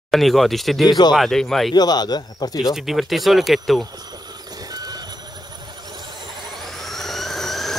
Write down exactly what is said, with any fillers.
Nico, ti stai divertendo? Vado, vai. Io vado, eh, è partito. Ti stai divertendo solo che tu.